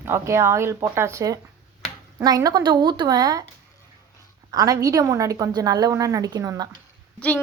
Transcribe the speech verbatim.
Okay, oil போட்டாச்சு. நான் இன்னும் கொஞ்சம் ஊற்றுவேன், ஆனால் வீடியோ முன்னாடி கொஞ்சம் நல்லவனா நடிக்கணும் தான். ஜிங்